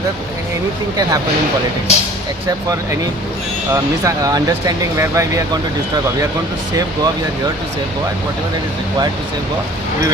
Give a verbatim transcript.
Anything can happen in politics, except for any uh, misunderstanding whereby we are going to destroy Goa. We are going to save Goa. We are here to save Goa, and whatever that is required to save Goa, we will